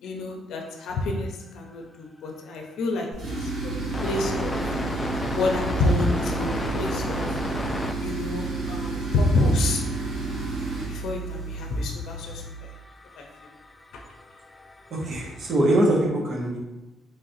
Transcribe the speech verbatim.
you know, that happiness cannot do. But I feel like it's from a place of what I want, from a place of, you know, um, purpose before you can be happy. So that's just what I, what I feel. Okay, so a lot of people can